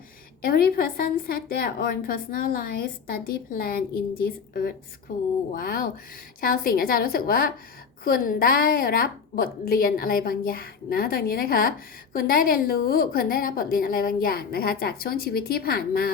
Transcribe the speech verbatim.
Every person set their own personalized study plan in this Earth School ว้าวชาวสิงห์อาจารย์รู้สึกว่าคุณได้รับบทเรียนอะไรบางอย่างนะตรงนี้นะคะคุณได้เรียนรู้คุณได้รับบทเรียนอะไรบางอย่างนะคะจากช่วงชีวิตที่ผ่านมา